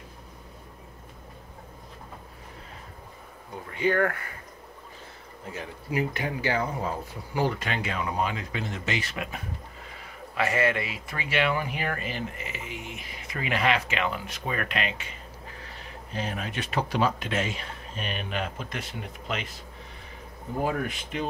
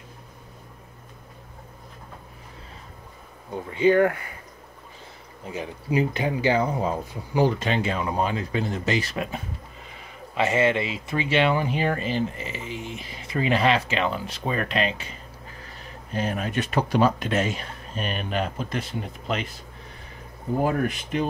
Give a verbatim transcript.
Over here, I got a new ten gallon, well, it's an older ten gallon of mine. It's been in the basement. I had a three gallon here and a three and a half gallon square tank, and I just took them up today and uh, put this in its place. The water is still